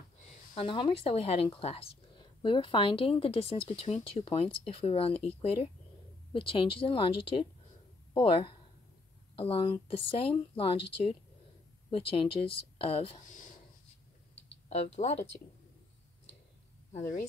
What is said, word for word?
On the homeworks that we had in class, we were finding the distance between two points if we were on the equator with changes in longitude, or along the same longitude with changes of, of latitude. Now the reason